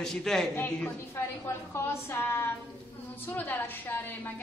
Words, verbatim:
Ecco, di fare qualcosa non solo da lasciare magari